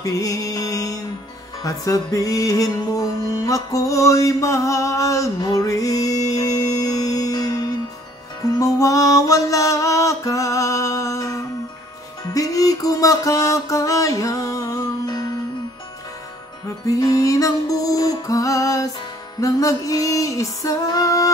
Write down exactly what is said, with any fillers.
akin at sabihin mong ako'y mahal mo rin. Kung mawawala ka, di ko makakayang harapin ang bukas ng nag-iisa.